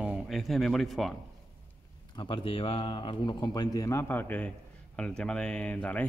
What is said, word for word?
Este Memory Foam. Aparte lleva algunos componentes y demás para que para el tema de, de Alexa.